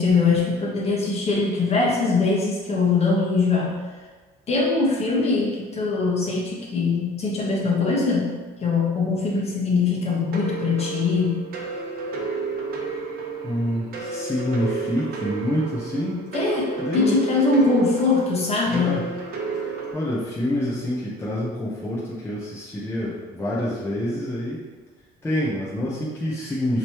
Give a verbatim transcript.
Eu acho que eu poderia assistir ele diversas vezes que eu não ia enjoar. Tem algum filme que tu sente que sente a mesma coisa? Que é algum filme que significa muito pra ti? Hum, que signifique muito assim? É, que te traz um conforto, sabe? É. Olha, filmes assim que trazem conforto que eu assistiria várias vezes aí, tem, mas não assim que significa.